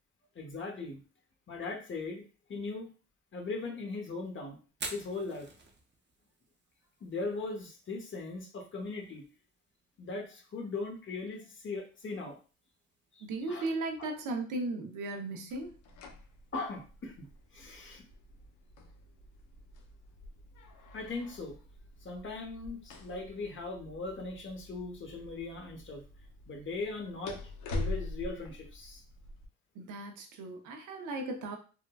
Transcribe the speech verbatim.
Exactly. My dad said he knew everyone in his hometown his whole life. There was this sense of community that's who don't really see, see now. Do you feel like that's something we are missing? I think so. Sometimes, like we have more connections to social media and stuff, but they are not always real friendships. That's true. I have like a talk.